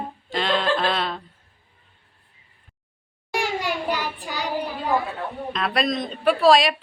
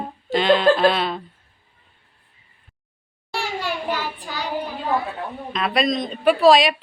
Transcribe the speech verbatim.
അപ്പൊ ഇപ്പൊ പോയ